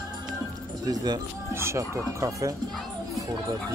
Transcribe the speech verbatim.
This is the Chateau Cafe for the